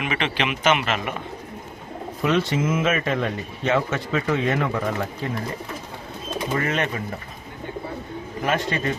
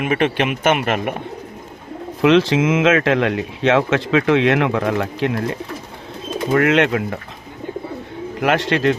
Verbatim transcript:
ಬಂದ್ಬಿಟ್ಟು ಕೆಂಪತಾಮ್ರಲ್ಲು full single ಟೈಲಲ್ಲಿ, ಯಾವ ಕಚ್ಬಿಟ್ಟು ಏನೂ ಬರಲ್ಲ. ಅಕ್ಕಿನಲ್ಲಿ ಒಳ್ಳೆ ಗಂಡು. ಲಾಸ್ಟ್ ಇದು